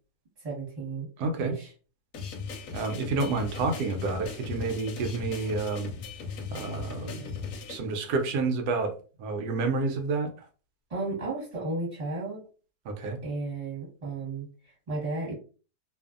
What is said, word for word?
seventeen. Okay. Um, if you don't mind talking about it, could you maybe give me um, uh, some descriptions about uh, your memories of that? Um, I was the only child, Okay. and um, my dad